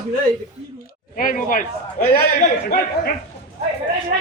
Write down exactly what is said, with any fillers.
এই মোবাইল